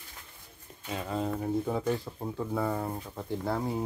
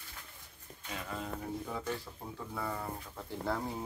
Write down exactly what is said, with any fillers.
Kaya, uh, nandito na tayo sa puntod ng kapatid namin.